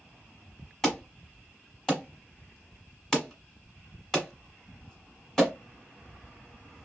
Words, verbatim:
(no speech)